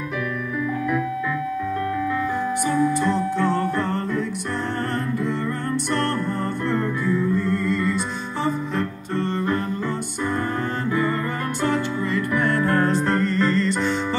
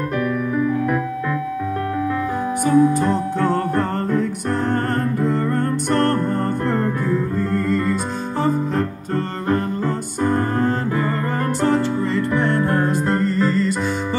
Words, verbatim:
Some talk of Alexander and some of Hercules, of Hector and Lysander and such great men as these.